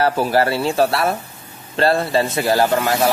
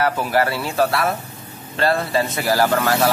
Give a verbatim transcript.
Bongkar ini total, bral, dan segala permasalahan